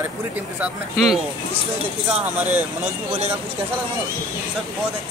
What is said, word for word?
पूरी टीम के साथ में। तो इसमें देखिएगा हमारे मनोज भी बोलेगा कुछ, कैसा लगा मनोज? सर बहुत